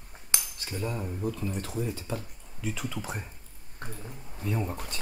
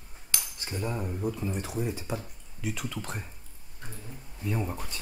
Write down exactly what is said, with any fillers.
Parce que là, l'autre qu'on avait trouvé, elle n'était pas du tout tout près. Viens, on va continuer.